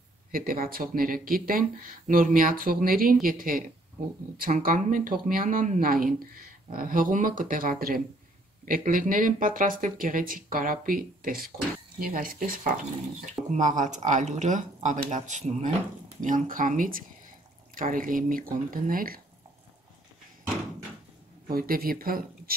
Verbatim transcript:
հետևացողները գիտեն, նոր միացողներին, եթե ցանկանում են, թող միանան նայեն, հղումը կտեղադրեմ, էկլերներ են պատրաստել գեղեցիկ կարապի տեսքով և այսպես խաղում ենք։ Գումաղած ալյուրը ավելացնում եմ, միանգամից կարելի է մի կոմ դնել, որտև եփը